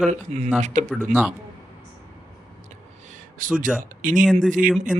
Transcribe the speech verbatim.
നഷ്ടപ്പെടുന്ന സുജ ഇനി എന്തു ചെയ്യും എന്ന്